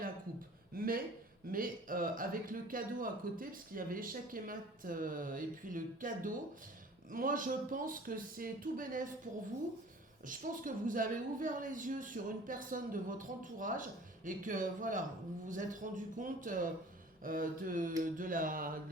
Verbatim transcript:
la coupe. Mais, mais euh, avec le cadeau à côté, parce qu'il y avait échec et maths euh, et puis le cadeau, moi je pense que c'est tout bénef pour vous. Je pense que vous avez ouvert les yeux sur une personne de votre entourage et que voilà, vous vous êtes rendu compte euh, de, de la...